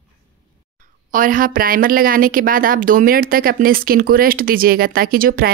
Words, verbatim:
और हाँ, प्राइमर लगाने के बाद आप दो मिनट तक अपने स्किन को रेस्ट दीजिएगा ताकि जो प्राइमर